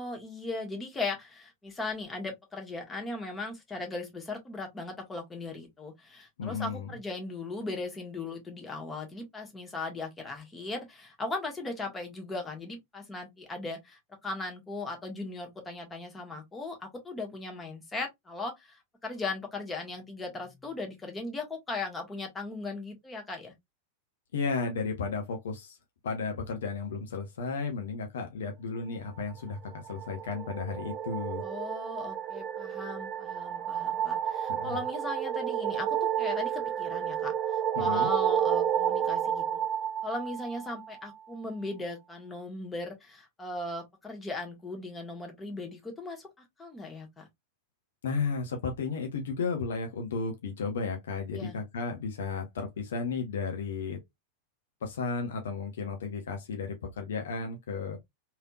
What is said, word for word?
Oh iya, jadi kayak misal nih ada pekerjaan yang memang secara garis besar tuh berat banget aku lakuin di hari itu. Terus aku Mhm, kerjain dulu, beresin dulu itu di awal. Jadi pas misal di akhir-akhir, aku kan pasti udah capek juga kan. Jadi pas nanti ada rekananku atau juniorku tanya-tanya sama aku, aku tuh udah punya mindset kalau pekerjaan-pekerjaan yang tiga teras itu udah dikerjain. Jadi aku kayak nggak punya tanggungan gitu ya, Kak, ya? iya, daripada fokus pada pekerjaan yang belum selesai, mending Kakak lihat dulu nih apa yang sudah Kakak selesaikan pada hari itu. Oh, oke, paham paham paham paham. Kalau Heeh, misalnya tadi gini, aku tuh kayak tadi kepikiran ya, Kak, mhm, soal, eee, komunikasi gitu. Kalau misalnya sampai aku membedakan nomor, eee, pekerjaanku dengan nomor pribadiku tuh masuk akal nggak ya, Kak? nah, sepertinya itu juga layak untuk dicoba ya, Kak. Jadi Iya. Kakak bisa terpisah nih dari pesan atau mungkin notifikasi dari pekerjaan ke